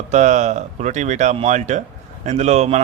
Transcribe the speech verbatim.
కొత్త ప్రోటీవిటా మాల్ట్ ఇందులో మన